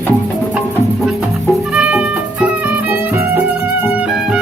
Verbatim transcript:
(no speech)